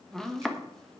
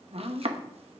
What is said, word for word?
Mm.